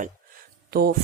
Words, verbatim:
तो